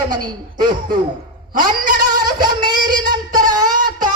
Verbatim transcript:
ಹನ್ನೆರಡು ವರ್ಷ ಮೀರಿ ನಂತರ